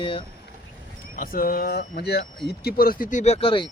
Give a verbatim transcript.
असं म्हणजे इतकी परिस्थिती बेकार आहे